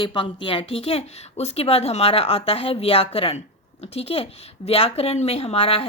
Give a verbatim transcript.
पंक्तियाँ, ठीक है। उसके बाद हमारा आता है व्याकरण, ठीक है। व्याकरण में हमारा है